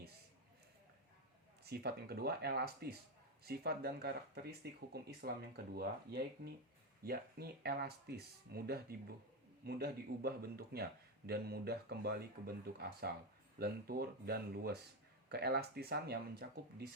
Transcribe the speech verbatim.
Sifat yang kedua, elastis. Sifat dan karakteristik hukum Islam yang kedua yakni yakni elastis, mudah di mudah diubah bentuknya dan mudah kembali ke bentuk asal, lentur dan luas. Keelastisannya mencakup